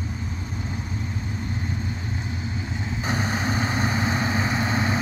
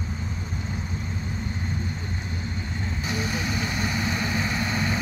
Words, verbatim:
(no speech)